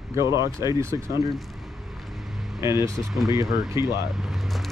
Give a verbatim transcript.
Godox eighty-six hundred, and it's just going to be her key light.